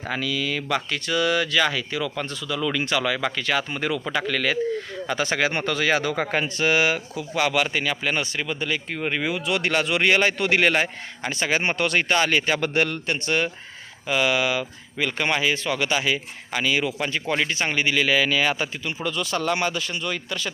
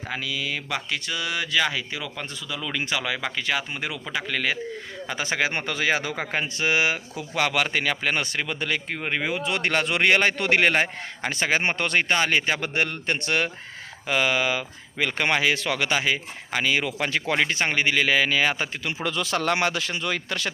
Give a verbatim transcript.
आणि बाकीचं जे आहे ते रोपांचं सुद्धा लोडिंग चालू आहे. बाकीच्या आतमध्ये रोपं टाकलेले आहेत. आता सगळ्यात महत्त्वाचं यादव काकांचं खूप आभार, त्यांनी आपल्या नर्सरीबद्दल एक रिव्ह्यू जो दिला, जो रिअल आहे तो दिलेला आहे. आणि सगळ्यात महत्त्वाचं इथं आले त्याबद्दल त्यांचं वेलकम आहे, स्वागत आहे. आणि रोपांची क्वालिटी चांगली दिलेली आहे. आणि आता तिथून पुढं जो सल्ला मार्गदर्शन जो इतर